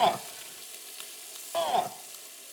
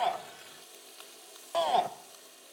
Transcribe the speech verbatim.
(no speech)